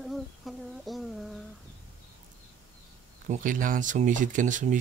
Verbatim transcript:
Haluin mo. Kung kailangan sumisid ka na sumisid.